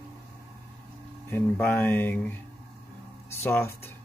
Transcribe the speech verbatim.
in buying soft